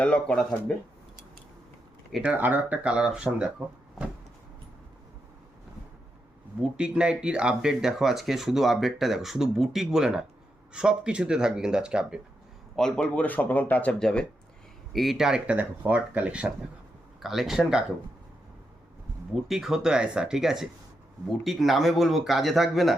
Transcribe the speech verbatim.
Lock করা থাকবে। এটার আরো একটা কালার অপশন দেখো। বুটিক নাইটির আপডেট দেখো আজকে, শুধু আপডেটটা দেখো, শুধু বুটিক বলে না সব কিছুতে থাকবে কিন্তু আজকে আপডেট, অল্প অল্প করে সব রকম টাচ আপ যাবে। এইটা আরেকটা দেখো হট কালেকশন, দেখো কালেকশন কাকে বল, বুটিক হতো ऐसा, ঠিক আছে? বুটিক নামে বলবো, কাজে থাকবে না।